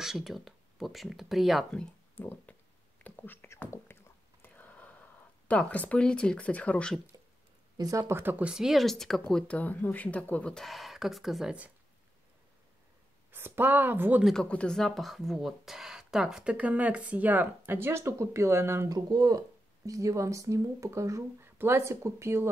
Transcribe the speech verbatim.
идет. В общем-то, приятный. Вот. Такую штучку купила. Так, распылитель, кстати, хороший. И запах такой свежести какой-то. Ну, в общем, такой вот, как сказать, спа, водный какой-то запах. Вот. Так, в ТК-Мексе я одежду купила. Я, наверное, другую везде вам сниму, покажу. Платье купила.